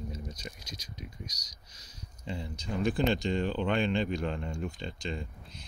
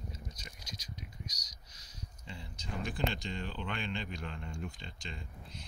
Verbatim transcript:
millimeter, eighty-two degrees. And I'm looking at the Orion Nebula, and I looked at the